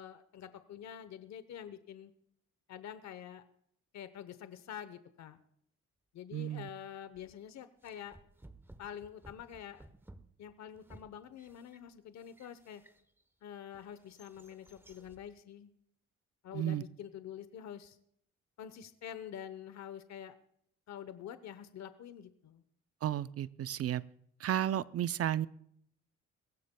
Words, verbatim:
enggak waktunya jadinya itu yang bikin kadang kayak kayak tergesa-gesa gitu, Kak. Jadi, Mmm. eee, biasanya sih aku kayak paling utama kayak yang paling utama banget nih mana yang harus dikerjain itu harus kayak, eee, harus bisa me-manage waktu dengan baik sih. Kalau udah Mmm. bikin to do list tuh harus konsisten dan harus kayak kalau udah buat ya harus dilakuin gitu. Oh gitu, siap. Kalau misal